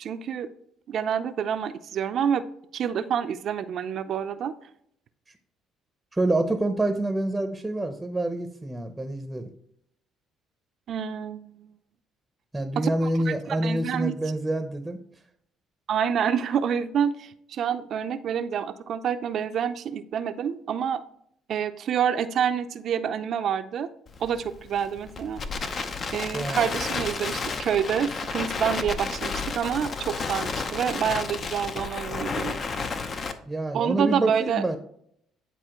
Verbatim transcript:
Çünkü genelde drama izliyorum ben ve iki yıldır falan izlemedim anime bu arada. Şöyle Attack on Titan'a benzer bir şey varsa ver gitsin ya. Ben izlerim. Hmm. Yani Attack dünyanın on en iyi Titan'a benzeyen animesine hiç. benzeyen dedim. Aynen. O yüzden şu an örnek veremeyeceğim. Attack on Titan'a benzeyen bir şey izlemedim. Ama e, To Your Eternity diye bir anime vardı. O da çok güzeldi mesela. E, Ha, Kardeşimle izlemiştik köyde. Sıkıntıdan diye başlamıştık ama çok sarmıştı ve bayağı da güzeldi onu izledim. yani ona Onda bir da bakayım böyle ben.